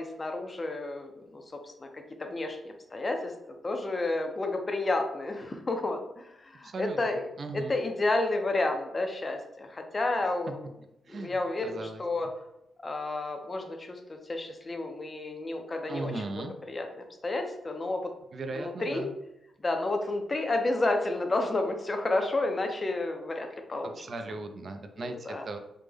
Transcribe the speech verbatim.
И снаружи, ну, собственно, какие-то внешние обстоятельства тоже благоприятные. Вот. Это Абсолютно. Мгм. это идеальный вариант, да, счастья. Хотя у я уверена, Казалось что, бы. а, можно чувствовать себя счастливым и не у когда не очень Мгм. благоприятные обстоятельства, но вот Вероятно, внутри, да. да, но вот внутри обязательно должно быть всё хорошо, иначе вряд ли получится. Абсолютно. Это, знаете, Да. это